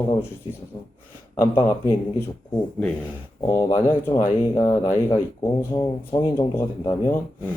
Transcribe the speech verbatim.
감을 줄 수 있어서 안방 앞에 있는 게 좋고 네. 어 만약에 좀 아이가 나이가 있고 성, 성인 정도가 된다면 음.